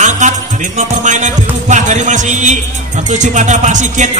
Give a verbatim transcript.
angkat ritme permainan dirubah dari Mas Ii tertuju pada Pak Sigit.